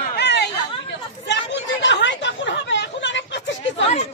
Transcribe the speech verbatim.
যখন যেটা হয় তখন হবে, এখন অনেক